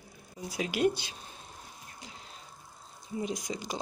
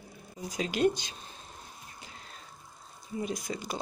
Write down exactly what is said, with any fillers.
Сергеевич ему рисует глаз.